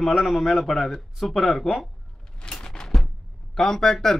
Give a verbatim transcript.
மழை நம்ம மேலே படாது. சூப்பராக இருக்கும். காம்பேக்டாக